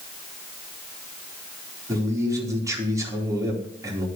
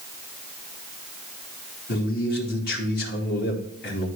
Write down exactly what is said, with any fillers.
The leaves of the trees hung limp and